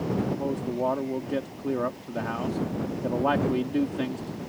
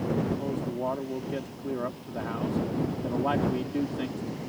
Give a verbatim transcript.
suppose the water will get clear up to the house. But it'll likely do things